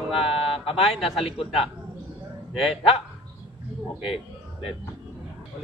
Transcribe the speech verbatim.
Mga kamay nasa likod na. Then, ha! Okay. Then.